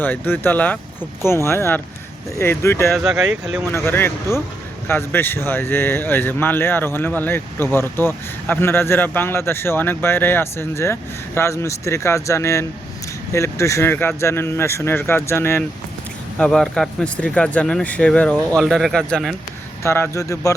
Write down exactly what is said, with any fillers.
হয় দুইতলা খুব কম হয়, আর এই দুইটা জায়গায় খালি মনে করেন একটু কাজ বেশি হয়, যে ওই যে মালে আর হলে মালে একটু বড়। তো আপনারা যারা বাংলাদেশে অনেক বাইরে আছেন, যে রাজমিস্ত্রি কাজ জানেন, ইলেকট্রিশিয়ানের কাজ জানেন, মেশিনের কাজ জানেন, আবার কাঠমিস্ত্রির কাজ জানেন, সেবার ওয়েল্ডারের কাজ জানেন, তারা যদি